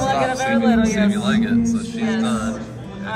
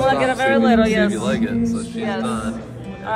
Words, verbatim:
Stop, see if you like it. So she's done.